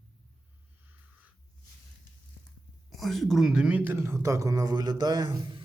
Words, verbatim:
Ось ґрунтомітель, отак вона виглядає.